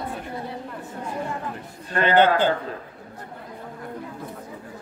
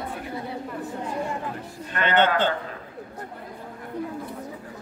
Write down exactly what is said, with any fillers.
Şahit Aktar.